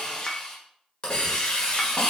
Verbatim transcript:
(no speech)